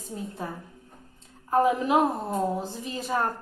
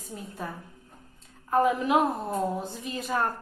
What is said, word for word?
smíte. Ale mnoho zvířat